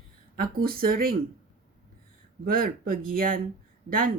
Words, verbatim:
Aku sering berpergian dan